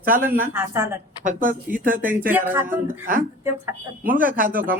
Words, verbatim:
चालेल ना? हा चालेल. फक्त इथं त्यांच्या घरात मुलगा खातो का?